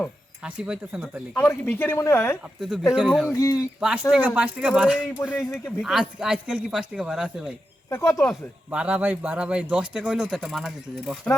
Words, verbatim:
হাসি পাইতেছ না তাহলে আমার কি ভিখারি মনে হয় আপনি তো ভিখারি লুঙ্গি পাঁচ টাকা পাঁচ টাকা ভাড়া এই পরে এসে কি ভিখারি আজ আজকাল কি পাঁচ টাকা ভাড়া আছে ভাই তা কত আছে ভাড়া ভাই ভাড়া ভাই দশ টাকা হইলো তো একটা মানা দিতে যে দশ টাকা